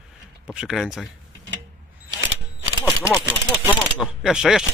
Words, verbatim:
Poprzykręcaj. Mocno, mocno, mocno, mocno. Jeszcze, jeszcze.